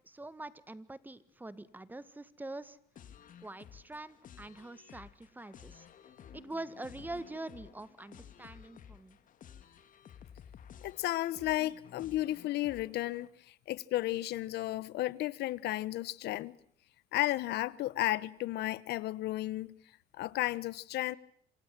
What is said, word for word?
So much empathy for the other sisters, quiet strength, and her sacrifices. It was a real journey of understanding for me. It sounds like a beautifully written explorations of uh, different kinds of strength. I'll have to add it to my ever growing uh, kinds of strength.